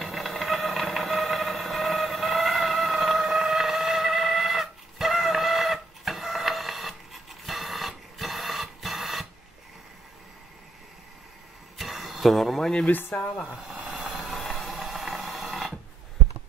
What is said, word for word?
To normálně vysává.